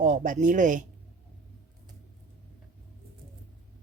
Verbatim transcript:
ออกแบบนี้เลย